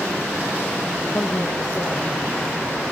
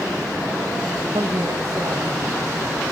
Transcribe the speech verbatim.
Thank you.